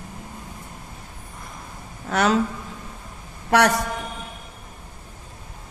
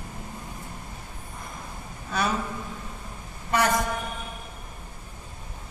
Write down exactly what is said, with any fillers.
આમ પાસ્ટ